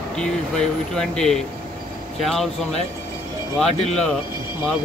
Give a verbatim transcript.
TV five ఇటువంటి channels ఉన్నాయి. వాటిల్లో మాకు